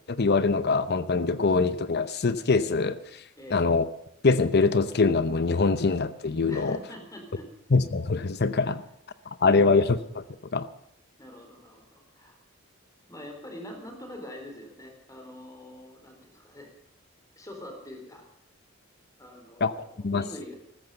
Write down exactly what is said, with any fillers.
よく言われるのが、本当に旅行に行くときには、スーツケース、あの、ケースにベルトをつけるのはもう日本人だっていうのを、だから、あれはやることが。なるほど、なるほど。まあやっぱりなん、なんとなくあれですよね。あのーなんていうんですかね。所作っていうか、あの、あ、いま身振す。りが、